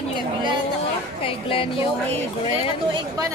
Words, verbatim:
Kay Glenn. Kay Glenn yung Glenn.